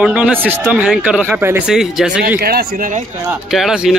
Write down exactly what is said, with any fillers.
Honda ने system hang कर रखा है पहले से ही, जैसे कि कैड़ा सीना है, कैड़ा कैड़ा सीना